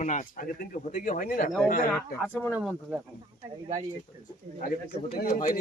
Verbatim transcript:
আগের দিনকে হতে গিয়ে হয়নি না আছে মনে মন্ত্র এখন এই গাড়ি আগে থেকে হতে গিয়ে হয়নি।